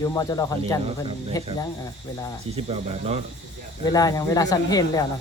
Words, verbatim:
อยู่มอจรขอนแก่นเพิ่นเฮ็ดหยังอ่ะเวลาสี่สิบเก้าบาทเนาะเวลาหยังเวลาสั่นเพลนแล้วเนาะ